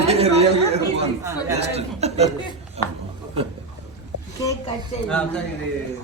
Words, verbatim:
Cake cut చేయండి.